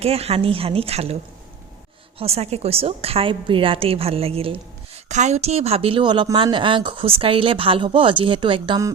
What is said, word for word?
কে হানি হানি খালোঁ। সঁচাকৈ কৈছোঁ, খাই বিৰাটেই ভাল লাগিল। খাই উঠি ভাবিলোঁ অলপমান খোজকাঢ়িলে ভাল হ'ব, যিহেতু একদম